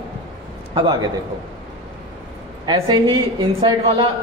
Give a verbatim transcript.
अब आगे देखो, ऐसे ही इनसाइड वाला